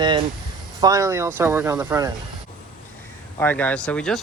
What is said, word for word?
And finally I'll start working on the front end. Alright guys, so we just